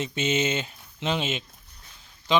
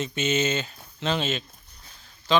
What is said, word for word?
อีกปีนึงอีกต้อง